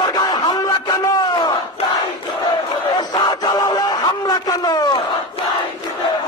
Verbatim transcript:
হামলা কেন? শাহজালালে হামলা কেন?